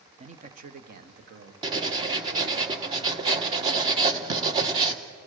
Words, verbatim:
Then he pictured again the girl who